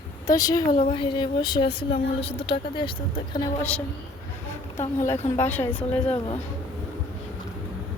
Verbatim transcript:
তো সে হলো বাহিরে বসে আসছিলাম, হলো শুধু টাকা দিয়ে আসতে, তো এখানে বসে তা হলো এখন বাসায় চলে যাব।